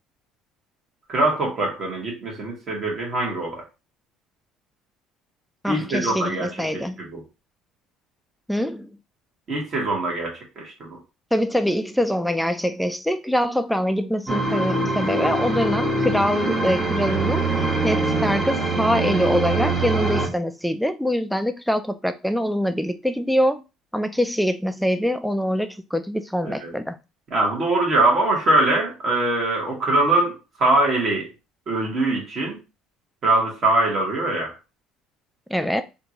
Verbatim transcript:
Kral topraklarının gitmesinin sebebi hangi olay? Ah, İlk keşke sezonda gitmeseydi. gerçekleşti bu. Hı? İlk sezonda gerçekleşti bu. Tabii tabii ilk sezonda gerçekleşti. Kral toprağına gitmesinin sebebi, sebebi o dönem kral e, kralının Ned Stark'ı sağ eli olarak yanında istemesiydi. Bu yüzden de kral topraklarına onunla birlikte gidiyor. Ama keşke gitmeseydi. Onu orada çok kötü bir son Evet. bekledi. Yani bu doğru cevap ama şöyle, e, o kralın sağ eli öldüğü için kral bir sağ el arıyor ya. Evet.